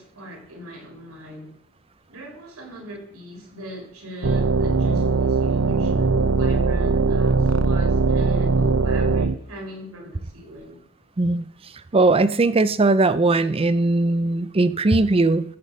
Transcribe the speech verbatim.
spark in my own mind. There was another piece that just that just was huge, vibrant uh, swathes and gold fabric hanging from the ceiling. Mhm. Oh, I think I saw that one in a preview.